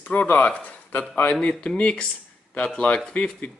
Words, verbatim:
product that I need to mix that like fifty